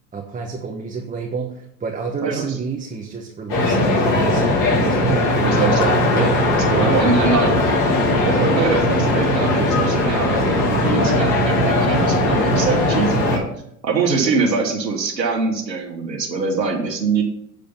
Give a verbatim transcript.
a classical music label, but other C Ds he's just released. I've also seen there's like some sort of scans going on with this, where there's like this new